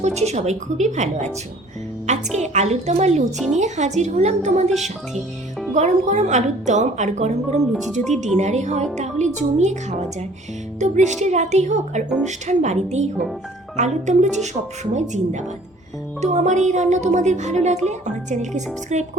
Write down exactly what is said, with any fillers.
করছি সবাই খুবই ভালো আছো। আজকে আলুর দম আর লুচি নিয়ে হাজির হলাম তোমাদের সাথে। গরম গরম আলুর দম আর গরম গরম লুচি যদি ডিনারে হয় তাহলে জমিয়ে খাওয়া যায়। তো বৃষ্টির রাতেই হোক আর অনুষ্ঠান বাড়িতেই হোক, আলুর দম লুচি সবসময় জিন্দাবাদ। তো আমার এই রান্না তোমাদের ভালো লাগলে আমার চ্যানেলকে সাবস্ক্রাইব